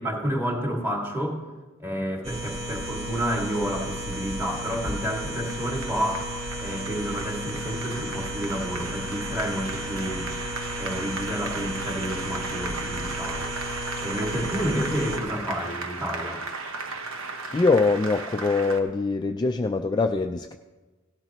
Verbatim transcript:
Ma alcune volte lo faccio, ehm, perché per fortuna io ho la possibilità, però tante altre persone qua, ehm, pensano ad essere sempre sul posto di lavoro, perché Svizzera è molto più, ehm, rigida la politica delle smart working, diciamo. E mentre tu invece cosa fai in Italia? Io mi occupo di regia cinematografica e di sc-